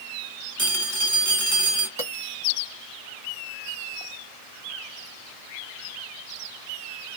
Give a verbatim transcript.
(no speech)